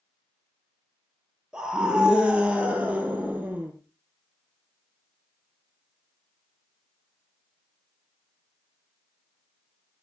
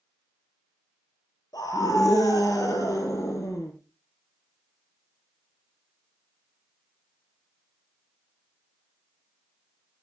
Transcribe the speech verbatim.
(no speech)